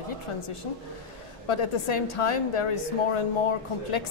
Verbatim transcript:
heat transition. But at the same time, there is more and more complexity